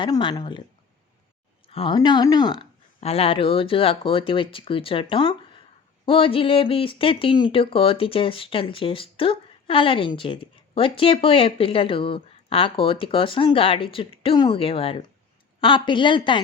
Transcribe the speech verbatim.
మనవలు. అవునవును, అలా రోజు ఆ కోతి వచ్చి కూర్చోటం, ఓ జిలేబీ ఇస్తే తింటూ కోతి చేష్టలు చేస్తూ అలరించేది. వచ్చేపోయే పిల్లలు ఆ కోతి కోసం గాడి చుట్టూ మూగేవారు. ఆ పిల్లలు